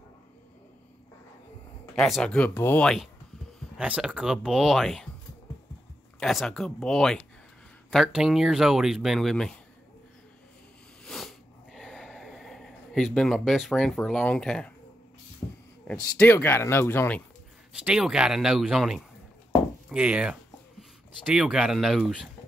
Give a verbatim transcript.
That's a good boy. That's a good boy. That's a good boy. thirteen years old he's been with me. He's been my best friend for a long time. And still got a nose on him. Still got a nose on him. Yeah. Still got a nose.